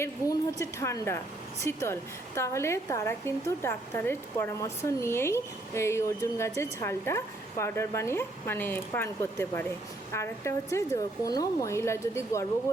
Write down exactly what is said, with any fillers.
এর গুণ হচ্ছে ঠান্ডা শীতল, তাহলে তারা কিন্তু ডাক্তারের পরামর্শ নিয়েই এই অর্জুন গাছের ছালটা পাউডার বানিয়ে মানে পান করতে পারে। আর একটা হচ্ছে কোনো মহিলা যদি গর্ভবতী